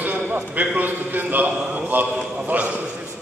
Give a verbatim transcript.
Бе просто тендă,